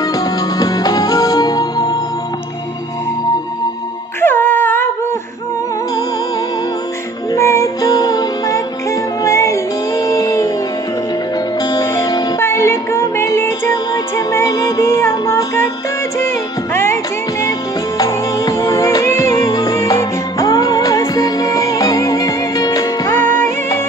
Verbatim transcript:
मैंने दिया मौका तुझे अजनबी, ओ सुने